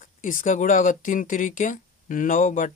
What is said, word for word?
इसका गुणा होगा तीन तिरी के नौ बट